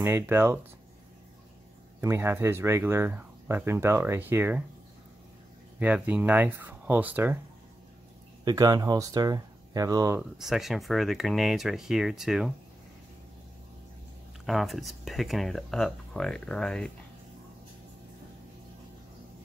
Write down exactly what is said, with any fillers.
grenade belt. Then we have his regular weapon belt right here. We have the knife holster, the gun holster. We have a little section for the grenades right here too. I don't know if it's picking it up quite right.